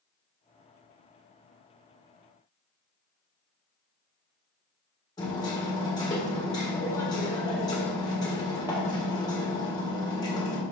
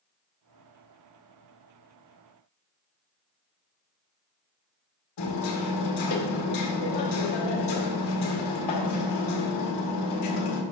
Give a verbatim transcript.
(no speech)